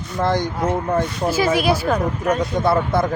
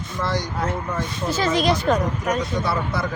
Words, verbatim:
নাই বউ নাই কিসে জিজ্ঞেস করো তার